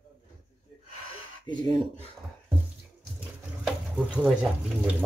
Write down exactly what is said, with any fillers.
Bir gün kurtulacağım, bilmiyorum.